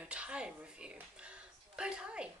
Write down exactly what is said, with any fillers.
Time review. Bow tie!